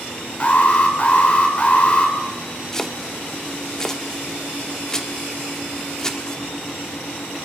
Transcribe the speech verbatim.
(no speech)